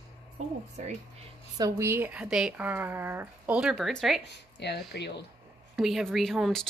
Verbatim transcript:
Oh, sorry. So we, they are older birds, right? Yeah, they're pretty old. We have rehomed